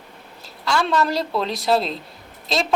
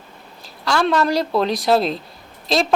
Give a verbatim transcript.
આ મામલે પોલીસ હવે એ